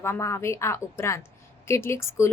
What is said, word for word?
કરવામાં આવે. આ ઉપરાંત કેટલીક સ્કૂલો